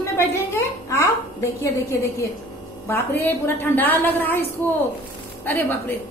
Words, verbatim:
में बैठेंगे आप। देखिए देखिए देखिए, बाप रे पूरा ठंडा लग रहा है इसको। अरे बाप रे।